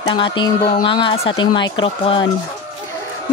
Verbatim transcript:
ang ating bunganga sa ating microphone.